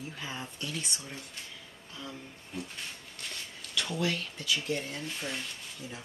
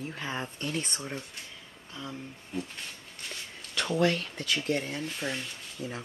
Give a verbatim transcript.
You have any sort of um, toy that you get in for, you know,